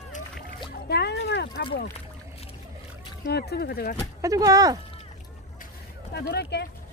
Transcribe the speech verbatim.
야, 바보. 어, 두개 가져가. 가져가. 나 놀을게.